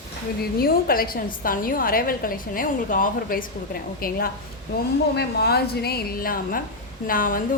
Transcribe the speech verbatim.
இது new collections தான், new arrival கலெக்ஷனே உங்களுக்கு ஆஃபர் ப்ரைஸ் கொடுக்குறேன். ஓகேங்களா, ரொம்பவுமே மார்ஜினே இல்லாமல் நான் வந்து